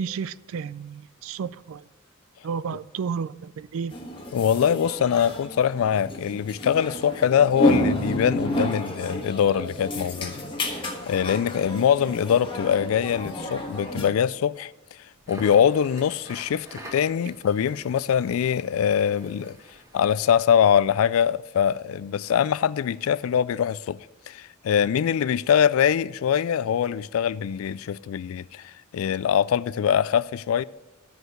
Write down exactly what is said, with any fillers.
في شيفت يعني الصبح ولا اللي هو بعد الظهر ولا بالليل؟ والله بص، انا اكون صريح معاك، اللي بيشتغل الصبح ده هو اللي بيبان قدام ال- الاداره اللي كانت موجوده. آه، لان ك- معظم الاداره بتبقى جايه للصبح، بتبقى جايه الصبح وبيقعدوا لنص الشيفت التاني، فبيمشوا مثلا ايه آه، بال- على الساعه سبعة ولا حاجه. فبس اهم حد بيتشاف اللي هو بيروح الصبح. آه، مين اللي بيشتغل رايق شويه؟ هو اللي بيشتغل بالليل، شيفت بالليل. آه، الاعطال بتبقى اخف شويه.